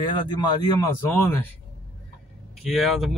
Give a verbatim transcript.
de Maria Amazonas, que é a